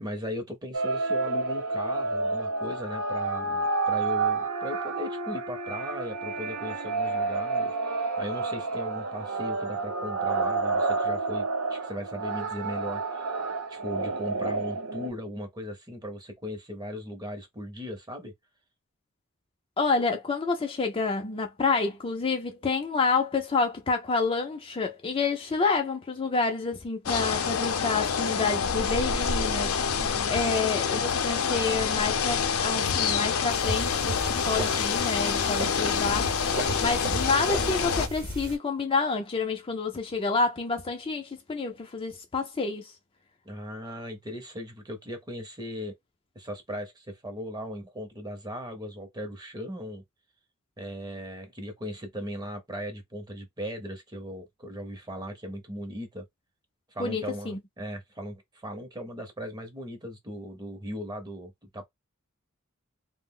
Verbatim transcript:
Mas aí eu tô pensando se eu alugo um carro, alguma coisa, né, pra, pra eu, pra eu poder, tipo, ir pra praia, pra eu poder conhecer alguns lugares. Aí eu não sei se tem algum passeio que dá pra comprar lá, né? Você que já foi, acho que você vai saber me dizer melhor. Tipo, de comprar um tour, alguma coisa assim, pra você conhecer vários lugares por dia, sabe? Olha, quando você chega na praia, inclusive, tem lá o pessoal que tá com a lancha e eles te levam para os lugares assim pra pra visitar as comunidades ribeirinhas. É, e você conhecer mais pra, assim, mais pra frente, você pode ir, né? Eles podem te levar. Mas nada que você precise combinar antes. Geralmente, quando você chega lá, tem bastante gente disponível pra fazer esses passeios. Ah, interessante, porque eu queria conhecer essas praias que você falou lá, o Encontro das Águas, o Alter do Chão. É, queria conhecer também lá a Praia de Ponta de Pedras, que eu, que eu já ouvi falar que é muito bonita. Falam que é Bonita, uma, sim. é, falam, falam que é uma das praias mais bonitas do, do Rio lá do, do